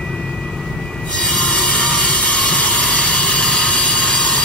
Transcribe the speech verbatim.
(no speech)